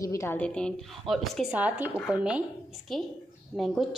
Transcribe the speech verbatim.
ये भी डाल देते हैं और उसके साथ ही ऊपर में इसके मैंगो